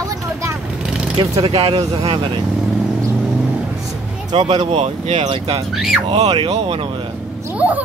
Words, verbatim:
I would know that one. Give it to the guy that doesn't have any. Throw it by the wall. Yeah, like that. Oh, they all went over there. Ooh.